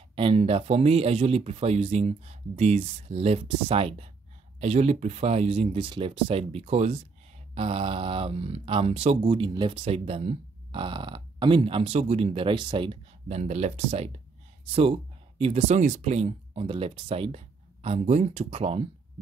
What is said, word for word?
And uh, for me, I usually prefer using this left side. I usually prefer using this left side because um, I'm so good in left side than, uh, I mean, I'm so good in the right side than the left side. So if the song is playing on the left side, I'm going to clone